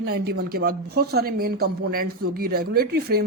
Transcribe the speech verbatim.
ninety one के बाद बहुत सारे मेन कंपोनेंट्स जो कि रेगुलेटरी फ्रेम